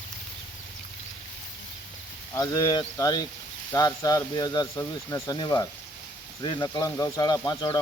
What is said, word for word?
આજે તારીખ ચાર ચાર બે હજાર છવ્વીસને શનિવાર શ્રી નકળંગ ગૌશાળા પાંચોડા